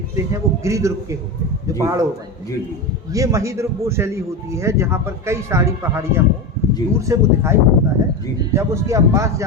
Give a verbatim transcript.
देखते हैं वो गिरिदुर्ग के होते हैं, जो पहाड़ होता है। जी जी। ये महिद्रुग वो शैली होती है जहाँ पर कई सारी पहाड़ियाँ हों, दूर से वो दिखाई पड़ता है। जब उसके आप पास